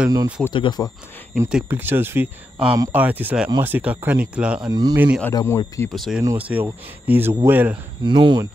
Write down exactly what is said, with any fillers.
well-known photographer. Him take pictures for um, artists like Massacre, Chronicler and many other more people. So you know, so he's well known.